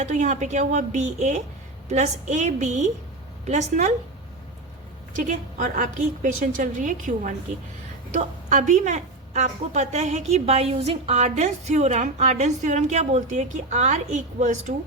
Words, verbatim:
तो यहाँ पे क्या हुआ, B A plus A B plus नल, ठीक है। और आपकी इक्वेशन चल रही है क्यू वन की। तो अभी मैं आपको पता है कि बाय यूजिंग आर्डेन्स थ्योरम, आर्डेन्स थ्योरम क्या बोलती है कि आर इक्वल्स टू